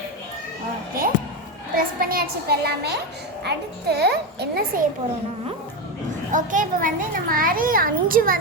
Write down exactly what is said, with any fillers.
Okay, press பண்ணியாச்சு இப்போ எல்லாமே. அடுத்து என்ன செய்ய போகிறோன்னா, ஓகே இப்போ வந்து இந்த மாதிரி அஞ்சு